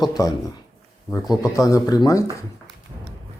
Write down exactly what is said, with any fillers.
Клопотання. Ви клопотання приймаєте?